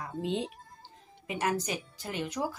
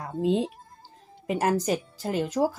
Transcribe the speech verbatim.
มิเป็นอันเสร็จเฉลียวชั่ว